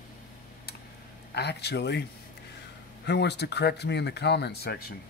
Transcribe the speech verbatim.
Actually, who wants to correct me in the comments section?